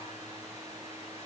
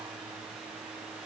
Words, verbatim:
(no speech)